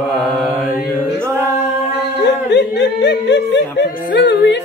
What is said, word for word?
Joyeux anniversaire.